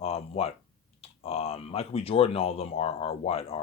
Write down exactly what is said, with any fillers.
um, what? Um, Michael B. Jordan, all of them are, are what? Are